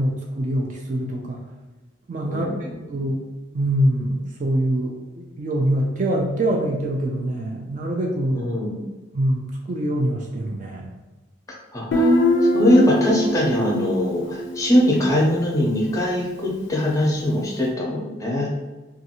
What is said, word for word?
を作り置きするとか、まあ、なるべく、うん、そういうようには手は、手は抜いてるけどね、なるべく、うん、作るようにはしてるね。あ、そういえば確かにあの、週に買い物ににかい行くって話もしてたもんね。